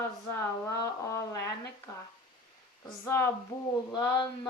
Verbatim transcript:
Сказала Оленка, забула